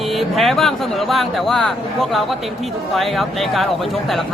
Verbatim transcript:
มีแพ้บ้างเสมอบ้างแต่ว่าพวกเราก็เต็มที่ทุกไฟท์ครับในการออกไปชกแต่ละครั้ง